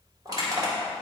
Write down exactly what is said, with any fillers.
(no speech)